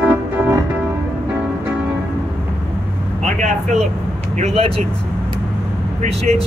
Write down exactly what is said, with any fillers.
My guy Philip, you're a legend. Appreciate you.